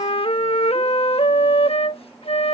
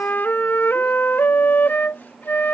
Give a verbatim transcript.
(no speech)